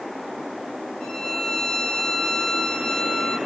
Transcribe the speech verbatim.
(no speech)